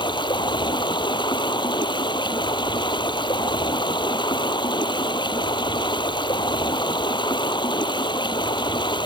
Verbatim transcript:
(no speech)